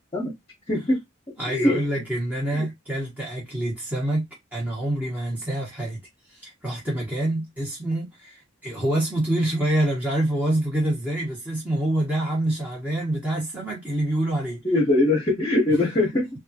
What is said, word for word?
سمك. عايز اقول لك ان انا كلت اكلة سمك انا عمري ما هنساها في حياتي. رحت مكان اسمه، هو اسمه طويل شوية، انا مش عارف هو اسمه كده ازاي، بس اسمه هو ده عم شعبان بتاع السمك اللي بيقولوا عليه. ايه ده ايه ده ايه ده؟